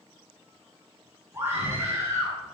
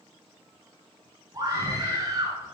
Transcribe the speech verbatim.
(no speech)